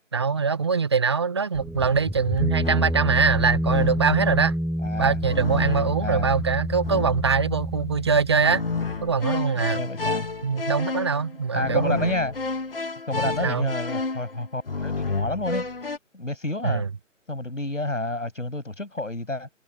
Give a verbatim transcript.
đâu đó cũng có nhiều tiền đâu đó, một lần đi chừng hai trăm ba trăm à là gọi là được bao hết rồi đó. Bao nhà trường mua ăn bao uống rồi bao À, cả cái cái vòng tay để vô khu vui chơi chơi á, có vòng đó luôn à, ghê vậy trời. đâu mắc lắm đâu mà À, còn một lần kiểu. đó nha, còn một lần đó thì Sao? ờ, hồi, hồi, hồi đấy thì nhỏ lắm luôn ấy, bé xíu à. Ừ. Xong mà được đi á hả, ở trường tôi tổ chức hội gì ta?